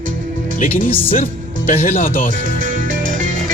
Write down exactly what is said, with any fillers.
लेकिन ये सिर्फ पहला दौर है।